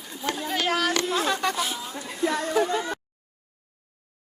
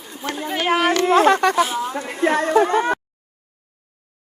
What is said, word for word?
มันยังไม่มี